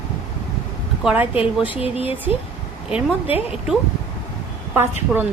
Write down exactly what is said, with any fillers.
কড়াই তেল বসিয়ে দিয়েছি, এর মধ্যে একটু পাঁচ ফোড়ন